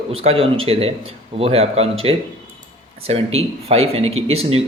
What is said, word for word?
उसका जो अनुच्छेद है वो है आपका अनुच्छेद सेवेंटी फाइव, यानी कि इस